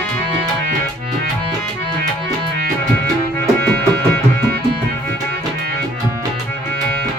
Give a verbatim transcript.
(no speech)